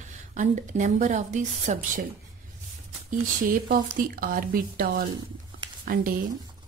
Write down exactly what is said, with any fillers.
and number of the subshell. ఈ shape of the orbital అంటే